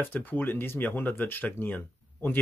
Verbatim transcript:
Der Pool in diesem Jahrhundert wird stagnieren. Und die